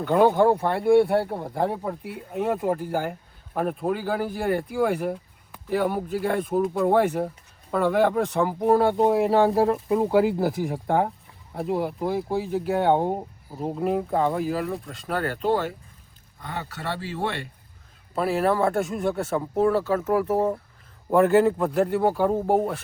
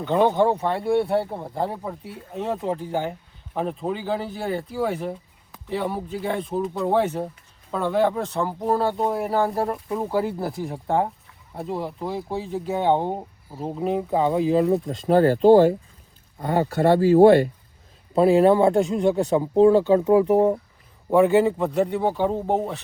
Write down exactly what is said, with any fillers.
ઘણો ખરો ફાયદો એ થાય કે વધારે પડતી અહીંયા ચોંટી જાય અને થોડી ઘણી જે રહેતી હોય છે એ અમુક જગ્યાએ છોડ ઉપર હોય છે, પણ હવે આપણે સંપૂર્ણ તો એના અંદર પેલું કરી જ નથી શકતા. હજુ તોય કોઈ જગ્યાએ આવો રોગની કે આવા ઈયળનો પ્રશ્ન રહેતો હોય, આ ખરાબી હોય, પણ એના માટે શું છે કે સંપૂર્ણ કંટ્રોલ તો ઓર્ગેનિક પદ્ધતિમાં કરવું બહુ